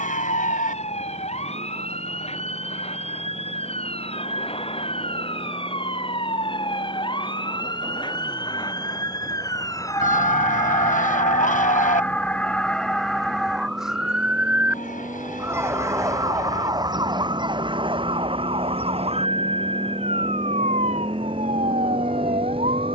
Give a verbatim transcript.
(no speech)